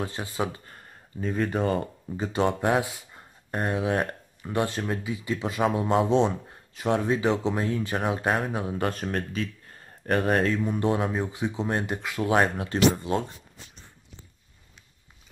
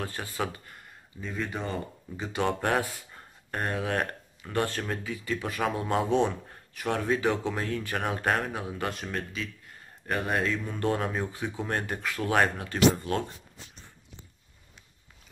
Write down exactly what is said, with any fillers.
Ще sad një video G T A pesë edhe ndo që me dit ti për shambull ma vonë qfar video ko me hinë channel temin edhe ndo që me dit edhe i mundona mi u këthy komente kështu live në ty me vlog.